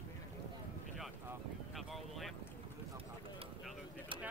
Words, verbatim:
Hey Josh, oh. Can I borrow the lamp? No,